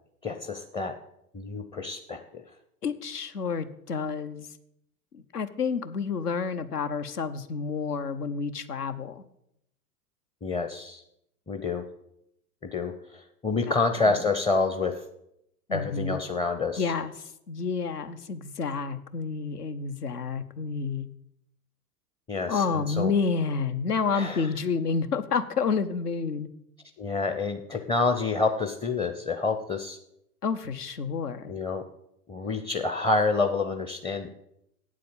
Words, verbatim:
gets us that new perspective. It sure does. I think we learn about ourselves more when we travel. Yes, we do. We do. When we contrast Definitely. ourselves with everything Mhm. else around us. Yes, yes, exactly, exactly. Yes, Oh and so man, now I'm big dreaming about going to the moon. yeah, and technology helped us do this. It helped us, Oh, for sure. you know, reach a higher level of understanding.